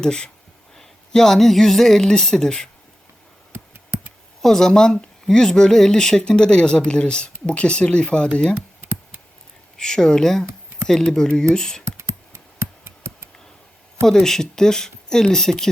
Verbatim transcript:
Yani yüzde ellisidir. O zaman yüz bölü elli şeklinde de yazabiliriz bu kesirli ifadeyi. Şöyle elli bölü yüz. O da eşittir elli sekiz